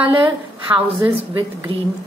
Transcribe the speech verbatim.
color houses with green